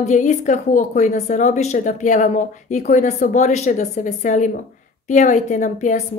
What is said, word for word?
je iskahuo koji nas zarobiše da pjevamo i koji nas oboriše da se veselimo. Pjevajte nam pjesmu.